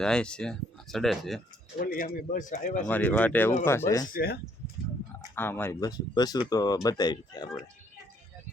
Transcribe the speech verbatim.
જાય છે ચડે છે અમારી વાટે ઊભા છે. હા મારી બસ બસું તો બતાવી છે આપણે.